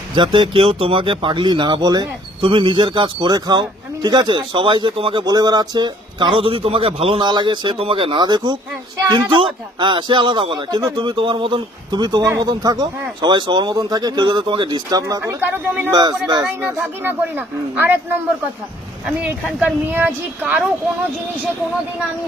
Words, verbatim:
যাতে কেউ তোমাকে পাগলি না বলে, তুমি নিজের কাজ করে খাও, ঠিক আছে? সবাই যে তোমাকে বলে বেড়াচ্ছে, কারো যদি তোমাকে ভালো না লাগে সে তোমাকে না দেখুক, কিন্তু হ্যাঁ সে আলাদা কথা, কিন্তু তুমি তোমার মতন তুমি তোমার মতন থাকো, সবাই সবার মতন থাকে, কেউ যাতে তোমাকে ডিস্টার্ব না করে। ব্যাস ব্যাস থাকি না করি না। আর এক নম্বর কথা, আমি এখানকার মেয়ে আছি, কারো কোনো জিনিসে কোনোদিন আমি